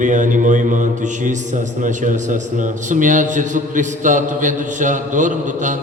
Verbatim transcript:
Ani moji mântuiți, asna cea asna. Sumiace Jesu Christa, tu venducea dorum do